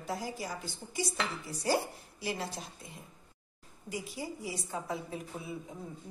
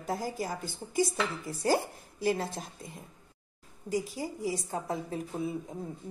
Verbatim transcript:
है कि आप इसको किस तरीके से लेना चाहते हैं। देखिए ये इसका पल्प बिल्कुल